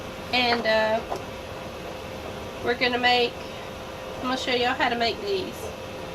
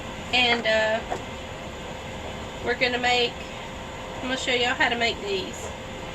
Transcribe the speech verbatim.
And uh, we're going to make, I'm going to show y'all how to make these.